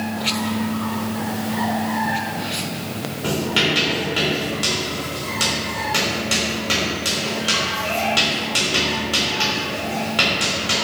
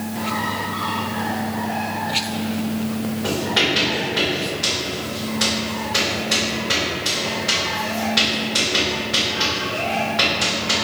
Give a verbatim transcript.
(no speech)